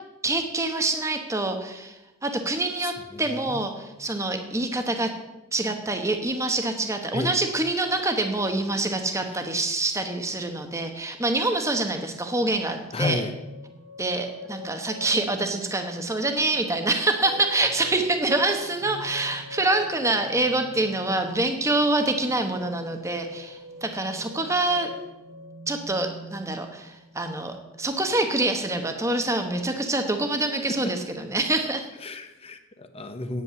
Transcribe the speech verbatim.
経験をしないと、あと国によっても、その言い方が違ったり、言い回しが違ったり、同ええ。じ国の中でも言い回しが違ったりしたりするので、まあ日本もそうじゃないですか、方言があっはて、い。で、なんかさっき私使いました、そうじゃねえみたいな、そういうニュアンスのフランクな英語っていうのは勉強はできないものなので、だからそこがちょっとなんだろう、あのそこさえクリアすれば、徹さんはめちゃくちゃどこまでもいけそうですけどね。あの